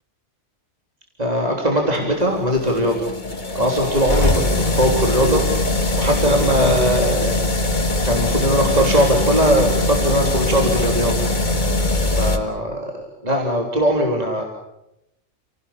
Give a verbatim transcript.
آه، أكتر مادة حبيتها مادة الرياضة. أنا أصلا طول عمري كنت متفوق في الرياضة، وحتى لما كان المفروض إن أنا أختار شعبة أدخلها اخترت إن أنا أدخل شعبة الرياضيات. ف لا أنا طول عمري وأنا